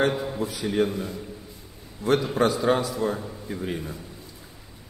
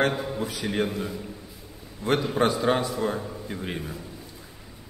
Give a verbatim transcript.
во Вселенную, в это пространство и время.